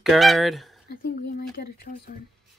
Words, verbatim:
Guard. I think we might get a Charizard.